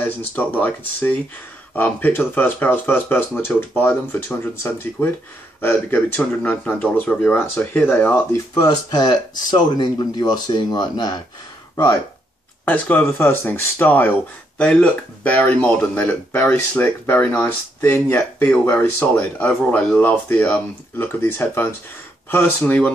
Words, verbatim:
in stock that I could see. Um, picked up the first pair. I was the first person on the till to buy them for two hundred and seventy quid. Uh, it'd go be two hundred and ninety-nine dollars wherever you're at. So here they are, the first pair sold in England you are seeing right now. Right, let's go over the first thing. Style. They look very modern. They look very slick, very nice, thin yet feel very solid. Overall, I love the um, look of these headphones. Personally, when